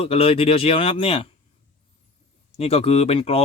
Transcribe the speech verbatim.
กันเลยทีเดียวเชียวนะครับเนี่ยนี่ก็คือเป็นกรอง